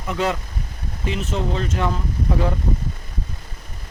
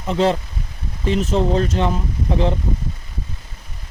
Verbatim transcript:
अगर तीन सौ वोल्ट हम अगर